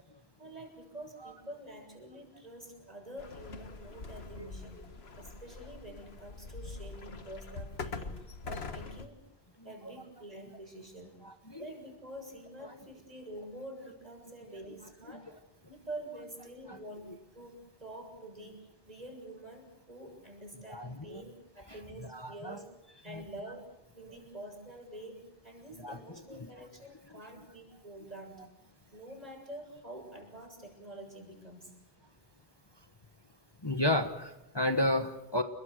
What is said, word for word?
Well, like because people naturally trust other human more than the machine, especially when it comes to sharing personal feeling or making a big blind decision. Like because even if the robot becomes a very smart, people may still want to talk to the real human who understand pain, happiness, fears, and love in the personal way. And this emotional connection can't be programmed no matter how advanced technology becomes. Yeah, and uh,